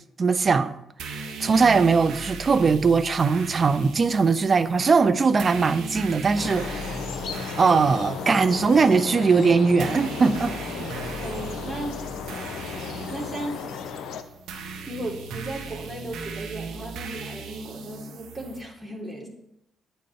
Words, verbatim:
怎么讲，从小也没有就是特别多常常经常的聚在一块儿，虽然我们住的还蛮近的，但是呃感总感觉距离有点远。嗯，那那像如果不在国内都比较远的话，那你来英国之后是不是更加没有联系？